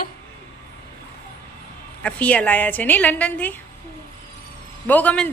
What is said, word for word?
આ ફિયા લાયા છે નહીં લંડનથી, બહુ ગમે ને?